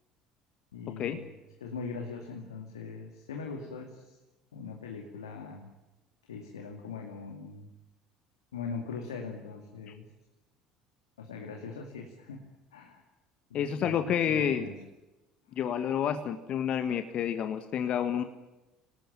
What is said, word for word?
Ok. y es muy gracioso. Entonces, sí me gustó, es una película que hicieron como en un, como en un crucero, entonces, o sea, graciosa sí es. Eso es algo Entonces, sí me gustó. que yo valoro bastante en un anime que, digamos, tenga un